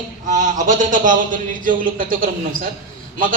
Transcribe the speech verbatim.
అభద్రతా భావంతో నిరుద్యోగులు ప్రతి ఒక్కరు ఉన్నాం సార్. మాకు